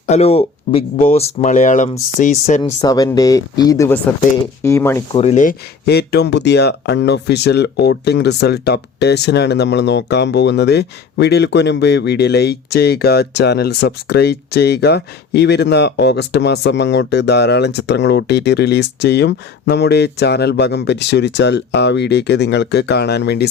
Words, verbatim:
Hello, big boss Malayalam season സെവൻ്റെ ഈ ദിവസത്തെ ഈ മണിക്കൂറിലെ ഏറ്റവും പുതിയ അൺഒഫീഷ്യൽ വോട്ടിംഗ് റിസൾട്ട് അപ്ഡേഷനാണ് നമ്മൾ നോക്കാൻ പോകുന്നത്. വീഡിയോയ്ക്ക് മുൻപ് വീഡിയോ ലൈക്ക് ചെയ്യുക, ചാനൽ സബ്സ്ക്രൈബ് ചെയ്യുക. ഈ വരുന്ന ഓഗസ്റ്റ് മാസം അങ്ങോട്ട് ധാരാളം ചിത്രങ്ങൾ ഒ ടി ടി റിലീസ് ചെയ്യും. നമ്മുടെ ചാനൽ ഭാഗം പരിശോധിച്ചാൽ ആ വീഡിയോയ്ക്ക് നിങ്ങൾക്ക് കാണാൻ വേണ്ടി